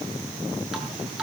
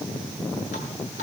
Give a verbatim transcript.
(no speech)